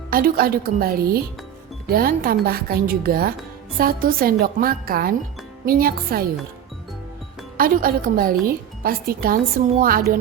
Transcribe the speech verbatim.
Aduk-aduk kembali dan tambahkan juga satu sendok makan minyak sayur. Aduk-aduk kembali, pastikan semua adonan